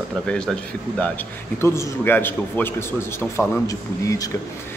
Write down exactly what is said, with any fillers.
através da dificuldade. Em todos os lugares que eu vou, as pessoas estão falando de política,